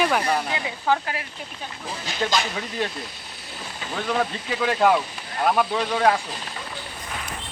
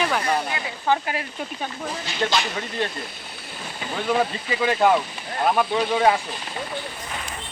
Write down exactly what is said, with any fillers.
সরকারের চটি চাটবো ভিক্ষের বাটি ধরে দিয়েছে বলে তোমরা ভিক্ষে করে খাও আর আমার দৌড়ে দৌড়ে আসো